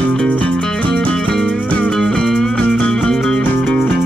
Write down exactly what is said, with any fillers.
(no speech)